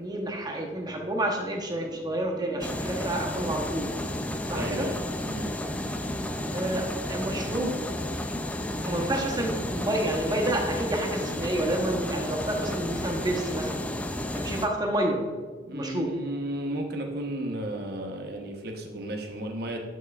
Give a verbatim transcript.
اتنين اتنين بحبهم عشان ايه مش مش هتغيروا تاني عشان كده هتعملوا على طول صح كده؟ المشروب هو ما ينفعش مثلا المي يعني المي ده اكيد حاجه استثنائيه ولا يعني لو اخترت مثلا مثلا بيبسي مثلا مش هينفع اختار ميه المشروب ممكن اكون يعني فليكسبل ماشي الميه